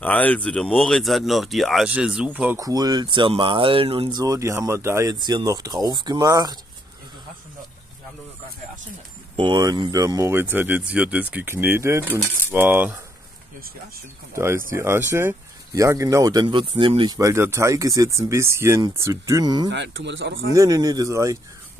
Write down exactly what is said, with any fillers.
Also, der Moritz hat noch die Asche super cool zermahlen und so. Die haben wir da jetzt hier noch drauf gemacht. Wir haben doch gar keine Asche mehr. Und der Moritz hat jetzt hier das geknetet und zwar, hier ist die Asche, die da ist die Asche. Ja genau, dann wird es nämlich, weil der Teig ist jetzt ein bisschen zu dünn. Nein, tun wir das auch noch rein? Nee, nee, nee, das reicht.